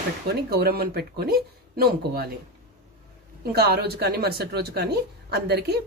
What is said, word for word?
పెట్టుకొని గౌరమ్మని పెట్టుకొని నోముకోవాలి. ఇంకా ఆ రోజు కానీ మరుసటి రోజు కానీ అందరికి